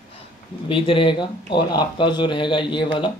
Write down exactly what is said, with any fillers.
भी रहेगा और आपका जो रहेगा ये वाला